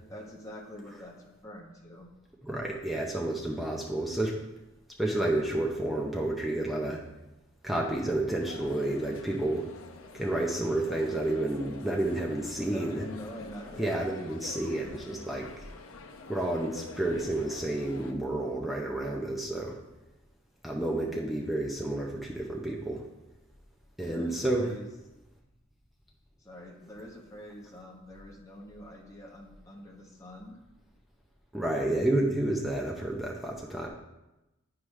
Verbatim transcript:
That's exactly what that's referring to. Right, yeah, it's almost impossible, especially like in short form poetry, you get a lot of copies unintentionally, like people can write similar things not even not even having seen. Yeah, I didn't even see it. It's just like we're all experiencing the same world right around us, so a moment can be very similar for two different people. And so sorry, there is a phrase, um, there is no new idea un- under the sun. Right, yeah, who, who is that? I've heard that lots of times.